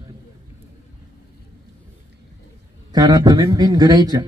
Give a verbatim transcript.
Para pemimpin gereja